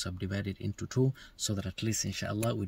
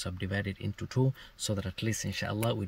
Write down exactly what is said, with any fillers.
subdivide it into two so that at least inshallah we